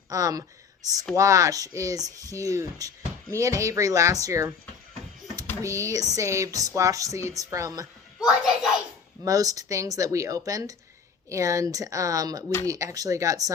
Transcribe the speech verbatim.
Um, squash is huge. Me and Avery last year, we saved squash seeds from most things that we opened. And um, we actually got some